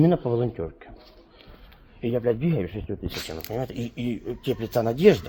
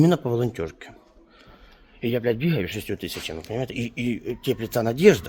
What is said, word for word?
Именно по волонтерке. И я, блядь, бегаю шестью тысячами, понимаете? И, и теплится надежда.